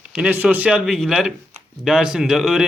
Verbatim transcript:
Yine sosyal bilgiler dersinde öğrenciler